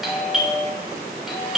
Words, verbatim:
(no speech)